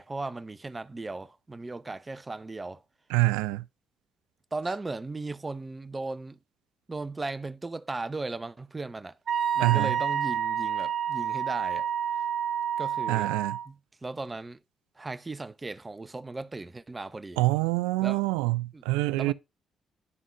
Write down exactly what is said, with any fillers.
เพราะว่ามันมีแค่นัดเดียวมันมีโอกาสแค่ครั้งเดียวอ่าอ่าตอนนั้นเหมือนมีคนโดนโดนแปลงเป็นตุ๊กตาด้วยแล้วมั้งเพื่อนมันอ่ะมันก็เลยต้องยิงยิงแบบยิงให้ได้อ่ะก็คืออ่าอ่าแล้วตอนนั้นฮาคิสังเกตของอุซบมันก็ตื่นขึ้นมาพอดีอ๋อแล้วเออเออแล้วมัน